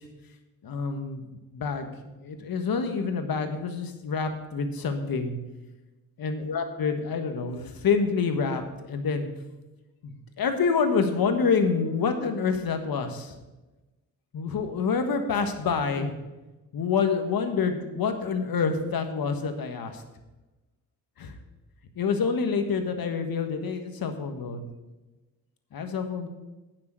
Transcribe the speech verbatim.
um bag. It, it wasn't even a bag. It was just wrapped with something, and wrapped with, I don't know, thinly wrapped, and then everyone was wondering what on earth that was. Who- Whoever passed by wa- wondered what on earth that was that I asked. It was only later that I revealed it. Hey, it's cell phone mode. I have cell phone.